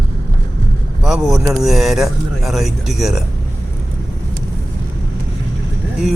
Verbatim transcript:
അപ്പോൾ ആ ബോർഡിൻ്റെ അടുത്ത് നേരെ റൈറ്റ് കയറുക.